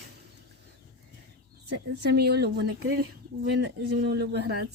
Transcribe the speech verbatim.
să-mi iau logo ne crede, ven, eu nu logo hrat.